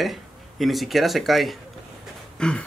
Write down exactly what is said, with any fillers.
Y ni siquiera se cae.